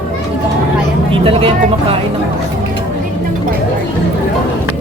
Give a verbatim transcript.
Hindi talaga yung kumakain ng